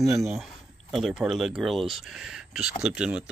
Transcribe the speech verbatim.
And then the other part of the grill is just clipped in with the